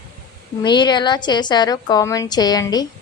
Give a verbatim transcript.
మీరెలా చేశారో కామెంట్ చేయండి.